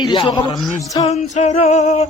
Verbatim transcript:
Yeah, Tantara.